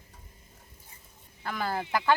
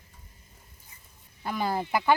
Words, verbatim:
நம்ம தக்காளி